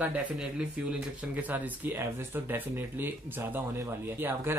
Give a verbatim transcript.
definitely fuel injection के साथ इसकी एवरेज तो डेफिनेटली ज्यादा होने वाली है कि अगर